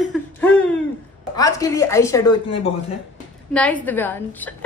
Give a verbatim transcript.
आज के लिए आई शेडो इतने बहुत है। नाइस दिव्यांश।